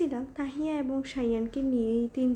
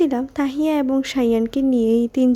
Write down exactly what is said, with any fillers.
ছিলাম তাহিয়া এবং সাইয়ানকে নিয়েই তিন